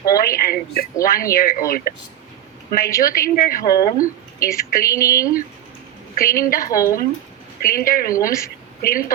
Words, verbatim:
boy and one year old. My duty in their home is cleaning, cleaning the home, clean the rooms, clean